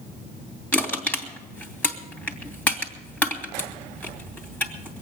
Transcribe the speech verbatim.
(no speech)